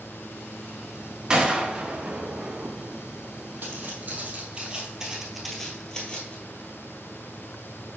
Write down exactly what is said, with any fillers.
(no speech)